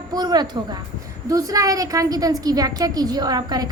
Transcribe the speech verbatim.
पूर्ववत होगा। दूसरा है रेखांकित अंश की व्याख्या कीजिए और आपका